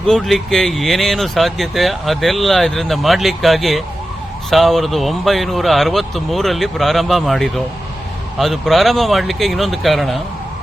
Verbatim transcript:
ಗೂಡ್ಲಿಕ್ಕೆ ಏನೇನು ಸಾಧ್ಯತೆ ಅದೆಲ್ಲ ಇದರಿಂದ ಮಾಡಲಿಕ್ಕಾಗಿ ಸಾವಿರದ ಒಂಬೈನೂರ ಅರವತ್ತ್ ಮೂರರಲ್ಲಿ ಪ್ರಾರಂಭ ಮಾಡಿದ್ದು. ಅದು ಪ್ರಾರಂಭ ಮಾಡಲಿಕ್ಕೆ ಇನ್ನೊಂದು ಕಾರಣ,